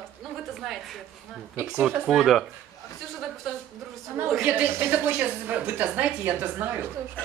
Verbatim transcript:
Ну, вы-то знаете это, знаете. Откуда? Ксюша так, потому что дружит с Она, это, это такой сейчас, вы-то знаете, я-то знаю.